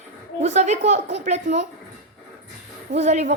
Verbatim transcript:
Vous savez quoi, complètement? Vous allez voir.